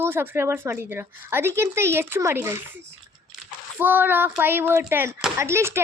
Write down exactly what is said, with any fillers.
Subscribers ಮಾಡಿದ್ದೀರಾ, ಅದಕ್ಕಿಂತ ಹೆಚ್ಚು ಮಾಡಿ guys. Four five ten at least